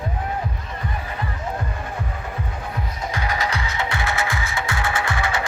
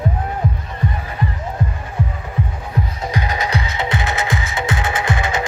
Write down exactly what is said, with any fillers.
(no speech)